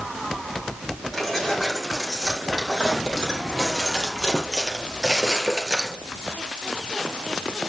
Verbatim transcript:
(no speech)